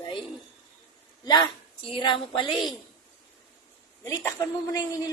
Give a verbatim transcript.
Ay, la, sira mo pala eh. Dali, takpan mo muna yung nililito.